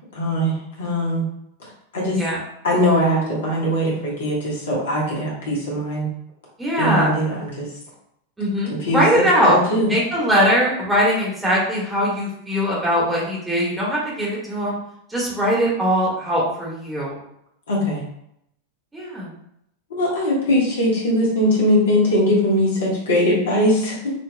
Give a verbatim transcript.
I, um, I just Yeah. I know I have to find a way to forgive just so I could have peace of mind, you know, Yeah. and then I'm just Mhm. Write confused it as out. well too. Make a letter writing exactly how you feel about what he did. You don't have to give it to him. Just write it all out for you. Okay. Yeah. Well, I appreciate you listening to me vent and giving me such great advice.